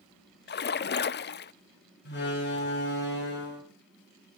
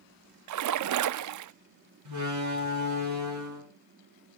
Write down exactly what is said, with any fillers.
(no speech)